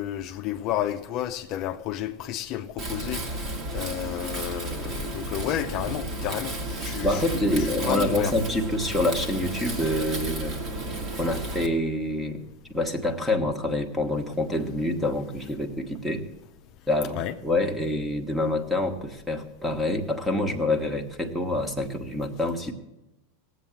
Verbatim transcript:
Je voulais voir avec toi si tu avais un projet précis à me proposer. Euh, donc euh, ouais, carrément, carrément. Bah, en fait, on avance un petit peu sur la chaîne YouTube. euh, on a fait, tu vois, cet après-midi, on a travaillé pendant une trentaine de minutes avant que je devais te quitter. Là, Ouais. ouais, et demain matin, on peut faire pareil. Après, moi, je me réveillerai très tôt, à cinq heures du matin aussi,